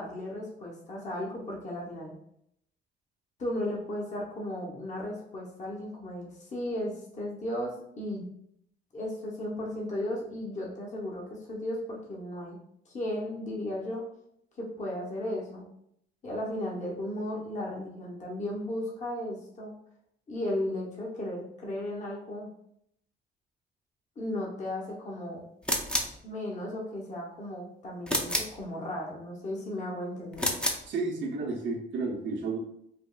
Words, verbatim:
darle respuestas a algo porque a la final tú no le puedes dar como una respuesta a alguien como de sí, este es Dios y esto es cien por ciento Dios y yo te aseguro que esto es Dios porque no hay quien, diría yo, que pueda hacer eso. Y a la final, de algún modo, la religión también busca esto y el hecho de querer creer en algo no te hace como menos o que sea como también como raro. No sé si me hago entender. Sí, sí, creo que sí, creo que sí. Yo